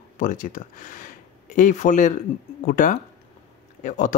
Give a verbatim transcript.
পরিচিত। এই ফলের গুটা অত